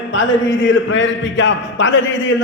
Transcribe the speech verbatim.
പല രീതിയിൽ പ്രേരിപ്പിക്കാം, പല രീതിയിൽ